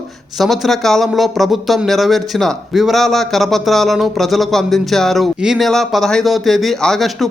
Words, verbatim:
సంవత్సర కాలంలో ప్రభుత్వం నెరవేర్చిన వివరాల కరపత్రాలను ప్రజలకు అందించారు. ఈ నెల పదహైదవ తేదీ ఆగస్టు